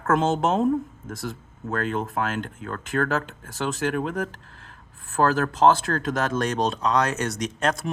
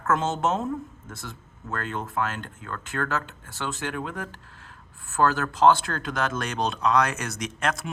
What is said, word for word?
Lacrimal bone, this is where you'll find your tear duct associated with it. Further posterior to that, labeled I, is the ethmoid